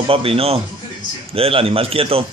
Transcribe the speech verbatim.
Papi, no. Del animal quieto.